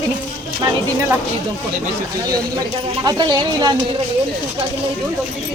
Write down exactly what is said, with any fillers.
ನಾನು ಇದನ್ನೆಲ್ಲ ಹಾಕ್ತಿದ್ದು ಅದ್ರಲ್ಲಿ ಏನಿಲ್ಲ